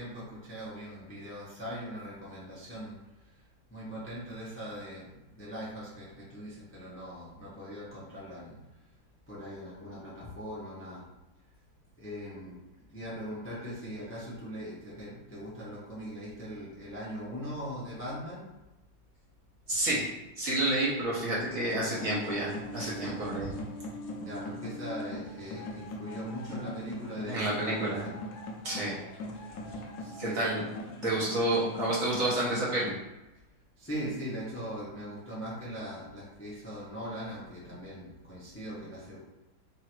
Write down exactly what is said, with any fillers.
ejemplo, escuché un video ensayo, una recomendación muy potente de esa de, de Lifehouse que, que tú dices, pero no, no he podido encontrarla por ahí en alguna plataforma o nada. Eh, Iba a preguntarte si acaso tú le, te, te gustan los cómics, ¿leíste el, el año uno de Batman? Sí, sí lo leí, pero fíjate que hace tiempo ya, hace tiempo lo leí. Ya, porque esa eh, influyó mucho en la película de... En la película, sí. ¿Qué tal? ¿Te gustó, a vos te gustó bastante esa película? Sí, sí, de hecho me gustó más que la, las que hizo Nolan, aunque también coincido que la hace